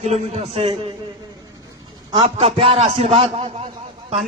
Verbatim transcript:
kilometre से आपका प्यार आशीर्वाद